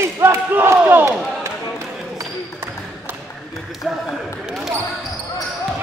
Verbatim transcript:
Let's go! Let's go!